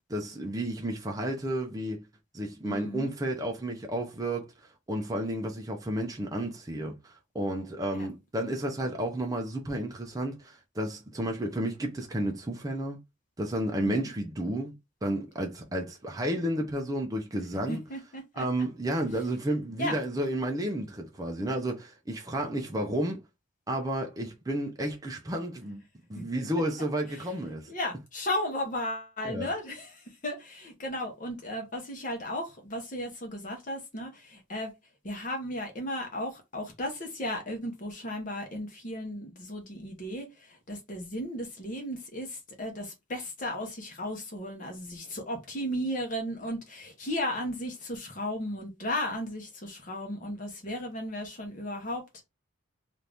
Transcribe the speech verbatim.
das, wie ich mich verhalte, wie sich mein Mhm. Umfeld auf mich aufwirkt und vor allen Dingen, was ich auch für Menschen anziehe. Und Ja. ähm, dann ist das halt auch nochmal super interessant, dass zum Beispiel für mich gibt es keine Zufälle, dass dann ein Mensch wie du dann als, als heilende Person durch Gesang ähm, ja, also für, Ja. wieder so in mein Leben tritt quasi. Ne? Also ich frage nicht warum, aber ich bin echt gespannt, wieso es so weit gekommen ist. Ja, schauen wir mal, ne? Ja. Genau. Und äh, was ich halt auch, was du jetzt so gesagt hast, ne, äh, wir haben ja immer auch, auch das ist ja irgendwo scheinbar in vielen so die Idee, dass der Sinn des Lebens ist, äh, das Beste aus sich rauszuholen, also sich zu optimieren und hier an sich zu schrauben und da an sich zu schrauben. Und was wäre, wenn wir schon überhaupt